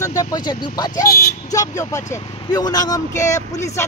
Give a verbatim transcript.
ते पैसे दिवपाचे जॉब घेवपाचे पिवनाक अमके पुलिसाक